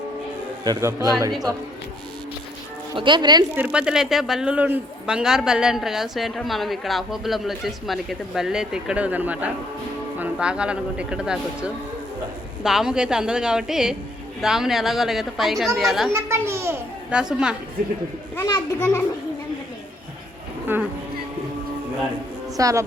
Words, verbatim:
Okay friends, తిరుపతిలో అయితే బల్లులు బంగారు బల్లె అంటారు కదా. సో ఏంటంటే మనం ఇక్కడ అహోబిలంలో వచ్చేసి మనకైతే బల్లె అయితే ఇక్కడే ఉందనమాట. మనం తాగాలనుకుంటే ఇక్కడ తాగొచ్చు. దాముకైతే అందదు కాబట్టి దాముని ఎలాగోలాగైతే పైకి అందియాలా. దాసుమ్మా చాలా